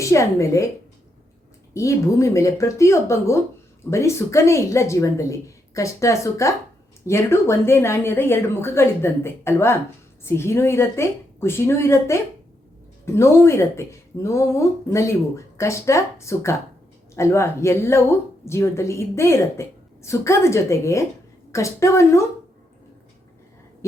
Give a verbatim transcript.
ಮನುಷ್ಯ ಅಂದಮೇಲೆ ಈ ಭೂಮಿ ಮೇಲೆ ಪ್ರತಿಯೊಬ್ಬಂಗೂ ಬರೀ ಸುಖನೇ ಇಲ್ಲ ಜೀವನದಲ್ಲಿ. ಕಷ್ಟ ಸುಖ ಎರಡು ಒಂದೇ ನಾಣ್ಯದ ಎರಡು ಮುಖಗಳಿದ್ದಂತೆ ಅಲ್ವಾ. ಸಿಹಿನೂ ಇರುತ್ತೆ, ಖುಷಿನೂ ಇರುತ್ತೆ, ನೋವು ಇರುತ್ತೆ. ನೋವು ನಲಿವು, ಕಷ್ಟ ಸುಖ ಅಲ್ವಾ, ಎಲ್ಲವೂ ಜೀವನದಲ್ಲಿ ಇದ್ದೇ ಇರುತ್ತೆ. ಸುಖದ ಜೊತೆಗೆ ಕಷ್ಟವನ್ನು